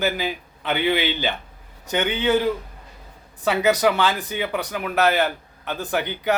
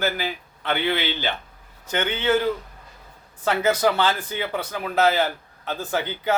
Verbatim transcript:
തന്നെ അറിയുകയില്ല. ചെറിയൊരു സംഘർഷ മാനസിക പ്രശ്നമുണ്ടായാൽ അത് സഹിക്കാൻ